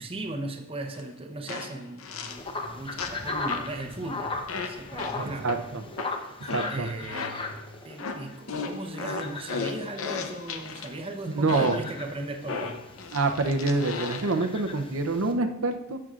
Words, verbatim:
Sí, o no se puede hacer, no se hace en muchas partes del fútbol. Exacto. Exacto. Eh, ¿Cómo se llama? ¿Sabías algo, ¿Sabías algo de no. Viste que aprendes todo? Aprendí desde ese momento me considero no un experto,